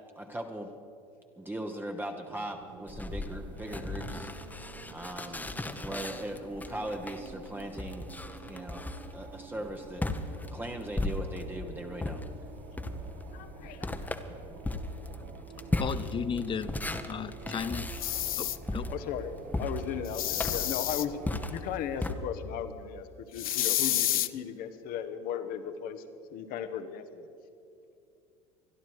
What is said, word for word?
a couple deals that are about to pop with some bigger bigger groups, um, where it will probably be supplanting, you know, a, a service that claims they do what they do, but they really don't. Paul, do you need to uh, chime in? Oh, nope. Oh, sorry. I was in and out. Yeah, no, I was. You kind of answered the question I was going to ask, which is, you know, who do you compete against today, and what are they replacing? So you kind of heard the answer.